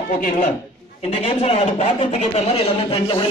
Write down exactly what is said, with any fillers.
ஓகேங்களா? இந்த கேம்ஸ் அது பாக்கிறதுக்கு ஏற்ற மாதிரி எல்லாமே ஃப்ரெண்ட்ல